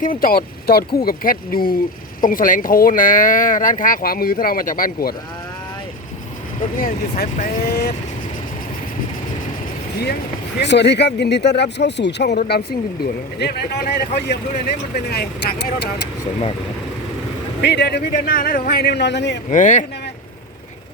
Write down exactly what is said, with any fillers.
ที่มันจอดจอดคู่กับแคทอยู่ตรงแสลงโทนนะร้านค้าขวามือถ้าเรามาจากบ้านกวดรถเนี่ยอยู่สายเป็ดเทียงสวัสดีครับยินดีต้อนรับเข้าสู่ช่องรถดำซิ่งด่วนๆเด็กนอนให้เขาเหยียบดูเลยนี่มันเป็นยังไงหนักไหมรถเราสวยมากครับพี่เดี๋ยวเดี๋ยวพี่เดินหน้านะเดี๋ยวให้นี่มันนอนตรงนี้ขึ้นได้ไหม